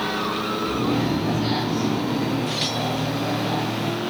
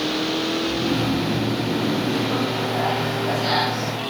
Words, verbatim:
(no speech)